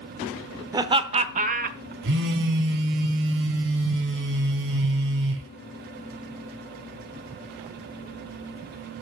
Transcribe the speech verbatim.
(no speech)